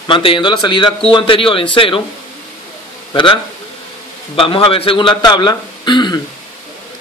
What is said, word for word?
manteniendo la salida Q anterior en cero, ¿verdad? Vamos a ver según la tabla